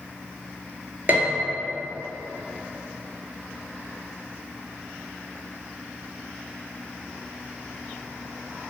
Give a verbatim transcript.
(no speech)